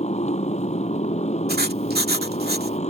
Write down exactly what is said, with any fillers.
(no speech)